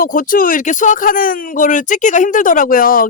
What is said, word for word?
고추 이렇게 수확하는 거를 찍기가 힘들더라고요.